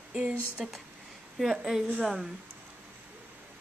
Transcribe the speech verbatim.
is the is um